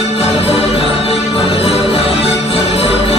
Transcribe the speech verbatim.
(no speech)